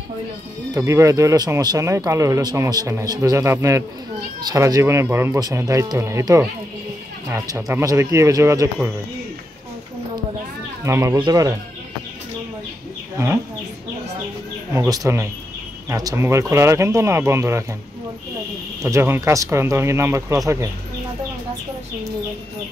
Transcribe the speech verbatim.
তো বিবাহিত হলে সমস্যা নাই, কালো হলে সমস্যা নাই, শুধু যাতে আপনার সারা জীবনের ভরণ পোষণের দায়িত্ব নেই তো। আচ্ছা, তো আপনার সাথে কীভাবে যোগাযোগ করবে? নাম্বার বলতে পারেন? হ্যাঁ, মুখস্থ নেই। আচ্ছা, মোবাইল খোলা রাখেন তো না বন্ধ রাখেন? তো যখন কাজ করেন তখন কি নাম্বার খোলা থাকে?